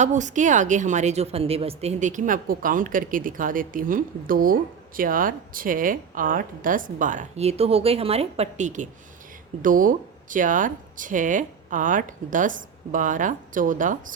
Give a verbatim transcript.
अब उसके आगे हमारे जो फंदे बचते हैं, देखिए मैं आपको काउंट करके दिखा देती हूँ। दो, चार, छः, आठ, दस, बारह, ये तो हो गए हमारे पट्टी के। दो, चार, छः, आठ, दस, बारह, चौदह,